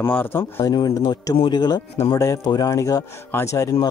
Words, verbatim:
പരമാർത്ഥം അതിനു വേണ്ടുന്ന ഒറ്റമൂലികൾ നമ്മുടെ പൗരാണിക ആചാര്യന്മാർ